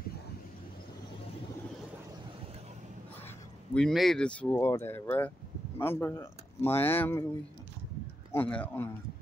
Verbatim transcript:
We made it through all that, right? Remember Miami? We on that on that.